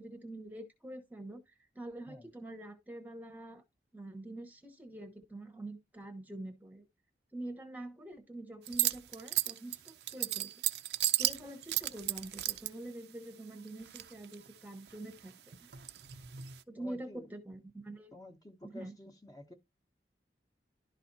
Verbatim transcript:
যদি তুমি লেট করে ফেলো তাহলে হয় হ্যাঁ। কি তোমার রাতের বেলা আহ, দিনের শেষে গিয়ে আর কি তোমার অনেক কাজ জমে পড়ে। তুমি এটা না করে তুমি যখন যেটা করার তখন সেটা করে ফেলবে, করে ফেলার চেষ্টা করবে অন্তত, তাহলে দেখবে যে তোমার দিনের শেষে আর একটু কাজ জমে থাকবে না। তো তুমি তোমার এটা কি করতে পারো মানে। তোমার কি হ্যাঁ, প্রোক্রাস্টিনেশন একে